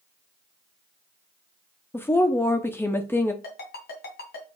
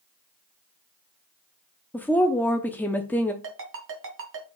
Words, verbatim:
Before war became a thing of